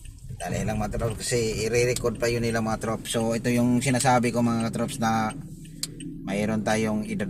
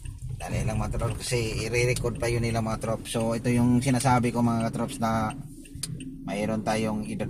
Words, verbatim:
Dali lang mga trops kasi i-record pa yun nila mga trops. So ito yung sinasabi ko mga trops na mayroon tayong